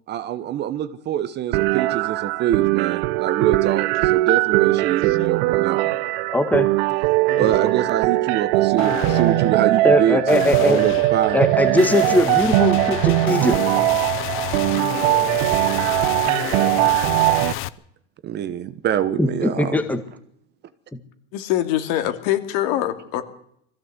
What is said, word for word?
I, I'm, I'm looking forward to seeing some pictures and some footage, man. Like real talk. So definitely make sure you hit me up on that one. Okay. But I guess I'll hit you up and see, see what you, how you can get to it. I, I just sent you a beautiful picture of Egypt. I mean, bear with me, y'all. You said you sent a picture or, or